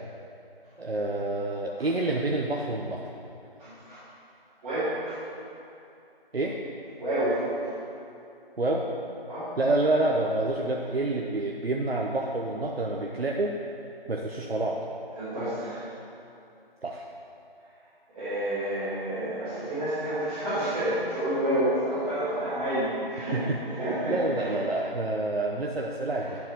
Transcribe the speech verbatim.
آه، ايه اللي ما بين البحر والبحر؟ واو. ايه؟ واو. واو. اه. لا لا لا لا، ما قصديش بجد. ايه اللي بي- بيمنع البحر والنهر لما بيتلاقوا ما يخشوش على بعض؟ البرزخ. صح. آه، اصل في ناس كده ما تفهمش تقول واو، فانا عادي. لا لا لا لا لا، احنا بنسأل اسئله علميه.